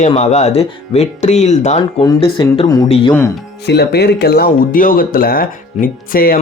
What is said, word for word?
நிச்சயமாக அது வெற்றியில்தான் கொண்டு சென்று முடியும். சில பேருக்கெல்லாம் உத்தியோகத்தில் நிச்சயம்